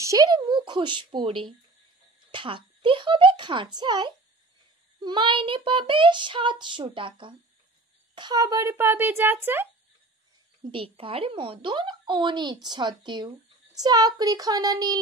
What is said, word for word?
মানুষের মুখোশ পরে, থাকতে হবে খাঁচায়, মাইনে পাবে সাতশো টাকা, খাবার পাবে যাচাই। বেকার মদন অনিচ্ছাতেও চাকরিখানা নিল।